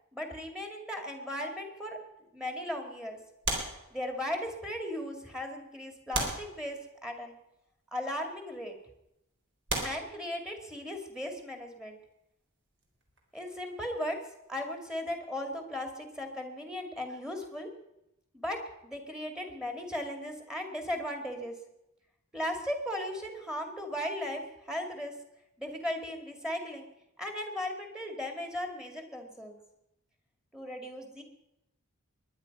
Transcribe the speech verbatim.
but remain in the environment for many long years. Their widespread use has increased plastic waste at an alarming rate and created serious waste management. In simple words, I would say that although plastics are convenient and useful, but they created many challenges and disadvantages. Plastic pollution, harm to wildlife, health risks, difficulty in recycling, and environmental damage are major concerns. To reduce the